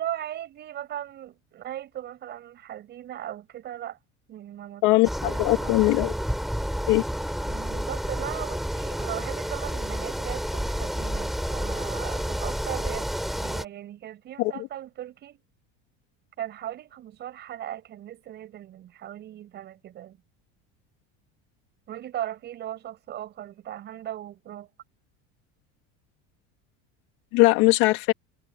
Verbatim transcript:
لو عادي مثلا نهايته مثلا حزينة او كده، لا يعني ما اه مش متفرجش حابة عليه. اصلا من الاول. ايه. بالظبط، انما بصي ما بحبش مثلا النهايات اللي هي الحزينة او في الاكتر اللي هي التفكيرية. يعني كان في مسلسل تركي كان حوالي خمستاشر حلقة، كان لسه نازل من حوالي سنة كده، وانتي تعرفيه اللي هو شخص آخر بتاع هندة وبروك. لا مش عارفة.